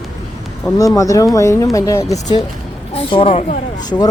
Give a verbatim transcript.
ഒന്ന് മധുരവും വൈനും എൻ്റെ ജസ്റ്റ് ഷുഗർ